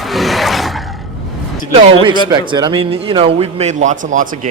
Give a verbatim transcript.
No, we expect it. I mean, you know, we've made lots and lots of games.